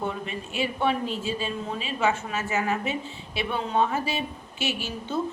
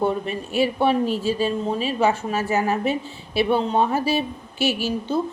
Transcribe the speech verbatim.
করবেন। এরপর নিজেদের মনের বাসনা জানাবেন এবং মহাদেবকে কিন্তু